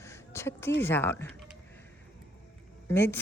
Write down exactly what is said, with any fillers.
Check these out. Mid